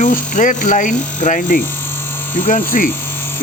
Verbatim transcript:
use straight line grinding. You can see